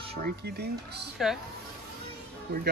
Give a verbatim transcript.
Shrinky Dinks. Okay.